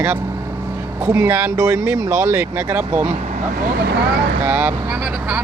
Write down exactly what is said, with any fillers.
ครับคุมงานโดยมิมล้อเหล็กนะครับผมครับผมครับครับงานมาตรฐาน